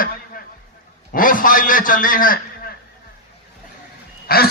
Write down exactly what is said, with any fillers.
वो फाइलें चली हैं।